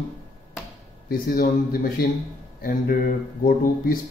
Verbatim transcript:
This is on the machine and uh, go to piece